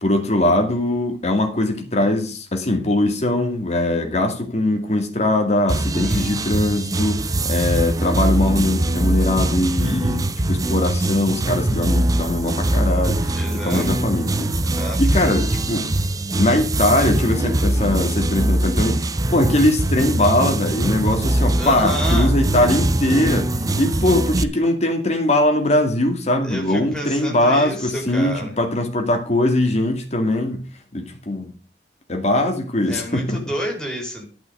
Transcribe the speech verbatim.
Por outro lado, é uma coisa que traz, assim, poluição, é, gasto com, com estrada, acidentes de trânsito, é, trabalho mal remunerado e, tipo, exploração, os caras já não, já não vão pra caralho, reclamam da família. E, cara, tipo, na Itália, eu tive essa, essa, essa experiência na Itália também, pô, aqueles trem bala, velho, um negócio assim, ó, pá, cruza a Itália inteira. E, pô, por que que não tem um trem-bala no Brasil, sabe? Eu Ou um trem básico, nisso, assim, cara. Tipo, pra transportar coisa e gente também. E, tipo, é básico isso. É muito doido isso.